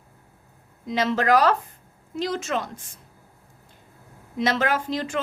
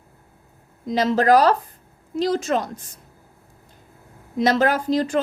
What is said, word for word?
number of neutrons. Number of neutrons